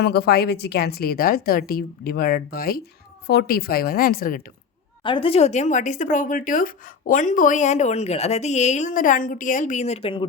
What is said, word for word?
നമുക്ക് ഫൈവ് വെച്ച് ക്യാൻസൽ ചെയ്താൽ thirty divided by forty five എന്ന ആൻസർ കിട്ടും. അടുത്ത ചോദ്യം, what is the probability of one boy and one girl? അതായത് എയിൽ നിന്നൊരു ആൺകുട്ടിയായാൽ ബിയിൽ നിന്നൊരു പെൺകുട്ടി